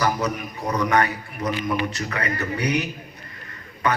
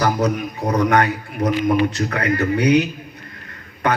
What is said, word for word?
sampun corona pun menuju ke endemi.